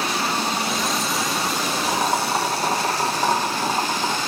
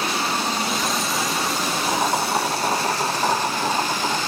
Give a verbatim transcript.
(no speech)